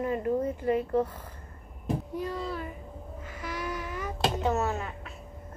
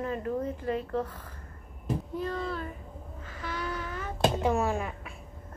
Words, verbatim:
No duit loh iko. Your happy. Ketemu anak.